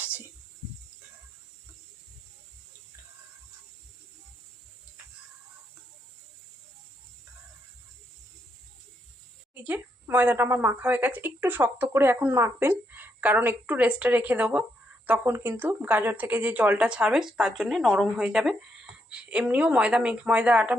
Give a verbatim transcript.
আসছি। এই যে ময়দাটা আমার মাখা হয়ে গেছে, একটু শক্ত করে এখন মাখবেন, কারণ একটু রেস্টে রেখে দেবো, তখন কিন্তু গাজর থেকে যে জলটা ছাড়বে তার জন্য নরম হয়ে যাবে। এমনিও ময়দা ময়দা আটা